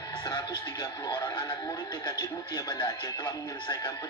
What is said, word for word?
seratus tiga puluh orang anak murid T K C Mutia Banda Aceh telah menyelesaikan